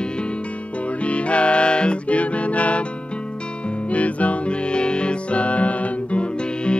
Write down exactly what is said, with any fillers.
for he has given up his only Son.